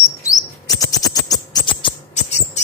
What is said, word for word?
(no speech)